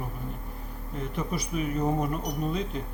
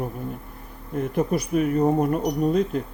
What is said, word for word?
Також його можна обнулити.